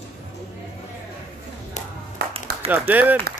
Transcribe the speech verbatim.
Good job, David.